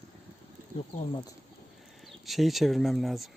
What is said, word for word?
Yok olmadı. Şeyi çevirmem lazım.